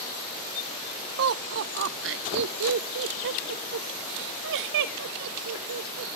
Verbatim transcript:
(no speech)